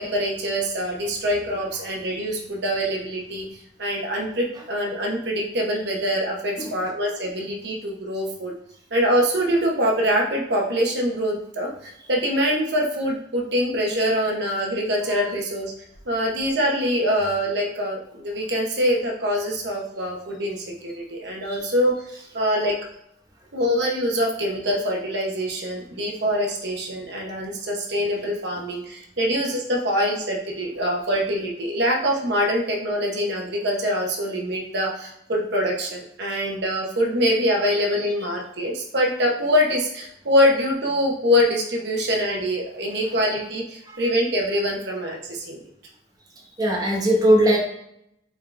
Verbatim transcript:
temperatures, uh, destroy crops, and reduce food availability. And unpre- un- unpredictable weather affects farmers' ability to grow food. And also, due to pop- rapid population growth, uh, the demand for food putting pressure on uh, agricultural resource. Uh, these are le- uh, like uh, we can say the causes of uh, food insecurity, and also uh, like overuse of chemical fertilization, deforestation, and unsustainable farming reduces the soil fertility, uh, fertility. Lack of modern technology in agriculture also limit the food production, and uh, food may be available in markets, but uh, poor dis- poor due to poor distribution and i- inequality prevent everyone from accessing it. Yeah, as you told, like